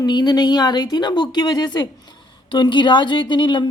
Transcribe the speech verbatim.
नींद नहीं आ रही थी ना भूख की वजह से, तो इनकी राह जो इतनी लंबी